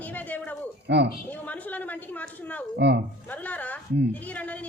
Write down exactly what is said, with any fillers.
నీవే దేవుడవు, నీవు మనుషులను మంటికి మార్చుచున్నావు. నరులారా తిరిగి రండని